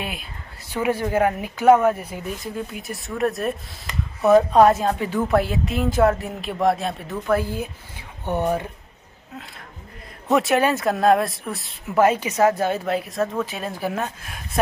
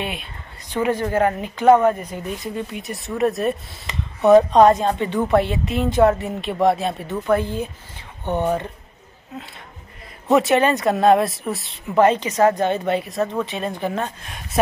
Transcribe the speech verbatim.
सूरज वगैरह निकला हुआ, जैसे देख सकते हो पीछे सूरज है। और आज यहाँ पे धूप आई है, तीन चार दिन के बाद यहाँ पे धूप आई है। और वो चैलेंज करना है बस उस भाई के साथ, जावेद भाई के साथ वो चैलेंज करना।